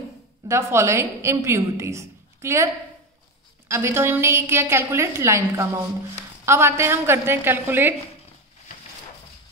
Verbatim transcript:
the following impurities. Clear? अभी तो हमने ये किया कैलकुलेट लाइम का अमाउंट. अब आते हैं हम करते हैं कैलकुलेट